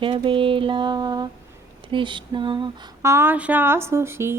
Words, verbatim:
వేళ కృష్ణ ఆశాసుషి